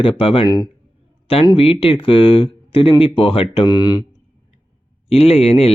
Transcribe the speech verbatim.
இருப்பவன் தன் வீட்டிற்கு திரும்பி போகட்டும். இல்லையெனில்